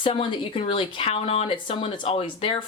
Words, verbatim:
someone that you can really count on. It's someone that's always there